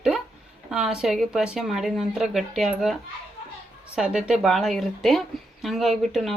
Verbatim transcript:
ಶಾವಿಗೆ ಪಾಯಸ ಮಾಡಿದ ನಂತರ ಗಟ್ಟಿಯಾಗ ಸಾಧ್ಯತೆ ಭಾಳ ಇರುತ್ತೆ. ಹಂಗಾಗಿಬಿಟ್ಟು ನಾವು